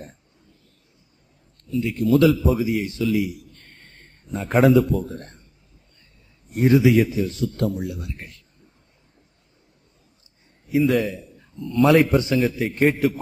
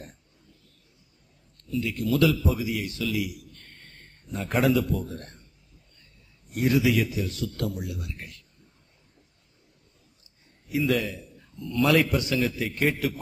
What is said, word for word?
இன்றைக்கு முதல் பகுதியை சொல்லி நான் கடந்து போகிறேன். இருதயத்தில் சுத்தம் உள்ளவர்கள். இந்த மலை பிரசங்கத்தை கேட்டு